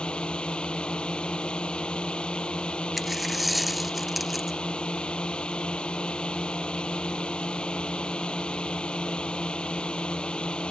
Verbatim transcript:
(no speech)